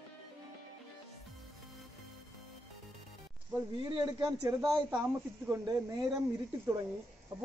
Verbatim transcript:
അപ്പോൾ വീഡിയോ എടുക്കാൻ ചെറുതായി താമസിച്ചുകൊണ്ട് നേരം ഇരുട്ടി തുടങ്ങി. അപ്പോൾ